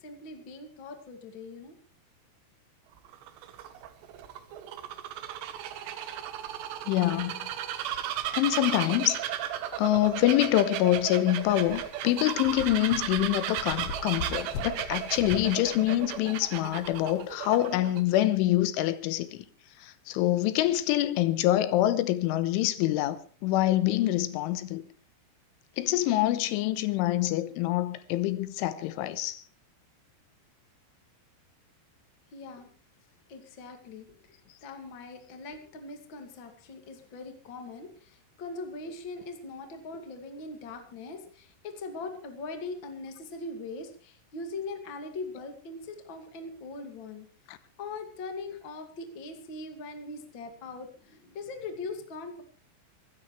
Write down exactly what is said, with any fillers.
Simply being thoughtful today, you know. Yeah, and sometimes uh, when we talk about saving power, people think it means giving up a com- comfort, but actually, it just means being smart about how and when we use electricity. So we can still enjoy all the technologies we love while being responsible. It's a small change in mindset, not a big sacrifice. Yeah, exactly. The my like the misconception is very common. Conservation is not about living in darkness. It's about avoiding unnecessary waste, using an L E D bulb instead of an old one, or turning off the A C when we step out. Doesn't reduce comfort.